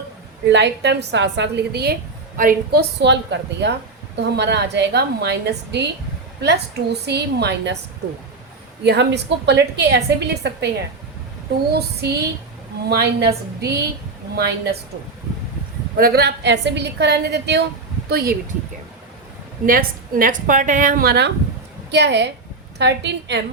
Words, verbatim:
Life time साथ साथ लिख दिए और इनको सॉल्व कर दिया तो हमारा आ जाएगा माइनस डी प्लस टू सी माइनस टू। या हम इसको पलट के ऐसे भी लिख सकते हैं to C minus D minus two. और अगर आप ऐसे भी लिखा रहने देते हो तो ये भी ठीक है। नेक्स्ट नेक्स्ट पार्ट है हमारा क्या है थर्टीन एम